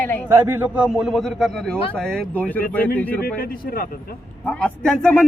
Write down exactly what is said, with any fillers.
साहेब ही लोक मोलमजुरी करणारे हो साहेब, दोनशे रुपये तीनशे रुपये त्यांचं